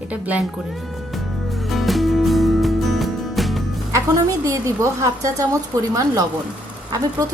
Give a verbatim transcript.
এটা ব্লেন্ড করে নেব। এখন আমি দিয়ে দিব হাফ চা চামচ পরিমাণ লবণ। আমি প্রথমে